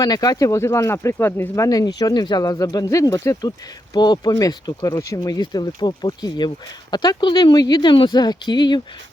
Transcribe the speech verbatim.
Мене Катя возила, наприклад, з мене нічого не взяла за бензин, бо це тут по, по місту, коротше, ми їздили по, по Києву. А так, коли ми їдемо за Київ,